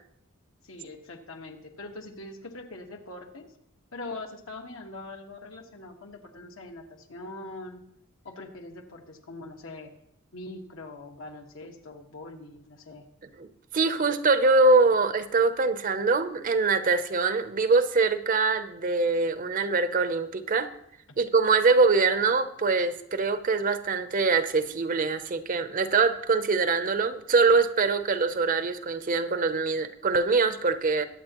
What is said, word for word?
Sí, exactamente. Pero pues si tú dices que prefieres deportes, pero has estado mirando algo relacionado con deportes, no sé, de natación, o prefieres deportes como, no sé, micro, baloncesto, vóley, no sé. Sí, justo yo estaba pensando en natación. Vivo cerca de una alberca olímpica y como es de gobierno, pues creo que es bastante accesible, así que estaba considerándolo. Solo espero que los horarios coincidan con los, mi- con los míos porque